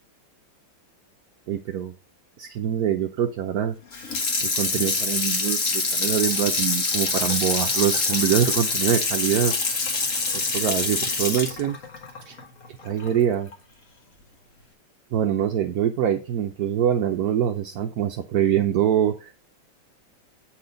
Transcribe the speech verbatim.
Hey, pero es que no sé, yo creo que ahora el contenido para niños lo están haciendo así como para embobarlos, en vez de hacer contenido de calidad, pues cosas así, por todo lo hice. ¿Qué tal sería? Bueno, no sé, yo vi por ahí que incluso en algunos lados están como hasta prohibiendo